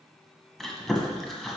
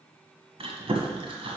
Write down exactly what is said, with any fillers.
(no speech)